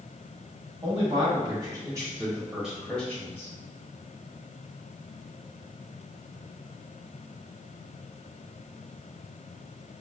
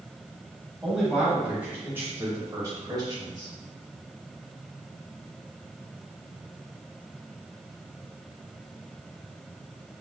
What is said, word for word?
Only Bible pictures interested the first Christians.